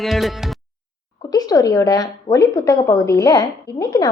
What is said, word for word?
குட்டி ஸ்டோரியோட ஒலி புத்தக பகுதியில் இன்னைக்கு நான்